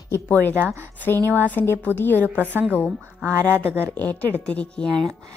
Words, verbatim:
ഇപ്പോഴിതാ ശ്രീനിവാസന്റെ പുതിയൊരു പ്രസംഗവും ആരാധകർ ഏറ്റെടുത്തിരിക്കുകയാണ്.